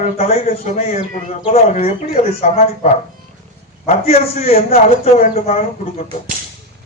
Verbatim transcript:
தலையில சுமை ஏற்படுத்தும் போது அவர்கள் எப்படி அதை சமாளிப்பார்? மத்திய அரசு எந்த அழுத்தம் வேண்டுமானாலும் கொடுக்கட்டும்.